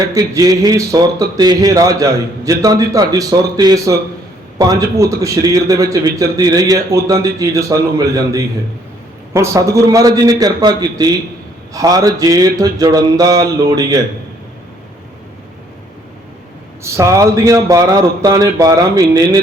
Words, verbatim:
ਕਿ ਜਿਹੀ ਸੁਰਤ ਤੇਹੇ ਰਾਹ ਜਾਈ। ਜਿੱਦਾਂ ਦੀ ਤੁਹਾਡੀ ਸੁਰਤ ਇਸ ਪੰਜ ਭੂਤਕ ਸਰੀਰ ਦੇ ਵਿੱਚ ਵਿਚਰਦੀ ਰਹੀ ਹੈ ਉਦਾਂ ਦੀ ਚੀਜ਼ ਸਾਨੂੰ ਮਿਲ ਜਾਂਦੀ ਹੈ। ਹੁਣ ਸਤਿਗੁਰੂ ਮਹਾਰਾਜ ਜੀ ਨੇ ਕਿਰਪਾ ਕੀਤੀ, ਹਰ ਜੇਠ ਜੁੜੰਦਾ ਲੋੜੀਐ। ਸਾਲ ਦੀਆਂ ਬਾਰਾਂ ਰੁੱਤਾਂ ਨੇ, ਬਾਰਾਂ ਮਹੀਨੇ ਨੇ,